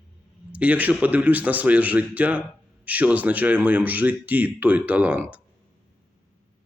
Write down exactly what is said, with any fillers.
І якщо подивлюсь на своє життя, що означає в моєму житті той талант?